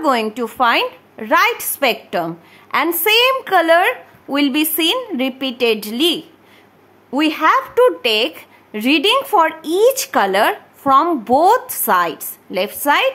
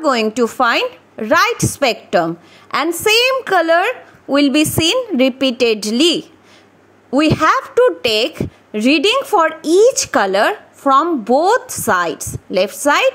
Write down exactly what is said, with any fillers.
going to find right spectrum and same color will be seen repeatedly. We have to take reading for each color from both sides, left side